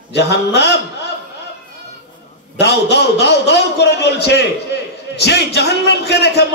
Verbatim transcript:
জাহান্নাম দাও দাও দাও দাও করে জ্বলছে। যে জাহান্নামকে রেখে